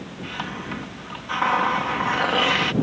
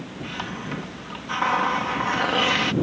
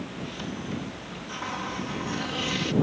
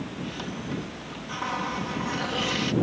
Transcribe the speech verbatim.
(no speech)